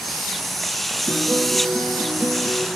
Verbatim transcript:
(no speech)